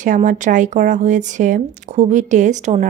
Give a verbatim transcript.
আমার ট্রাই করা হয়েছে, খুবই টেস্ট। ওনার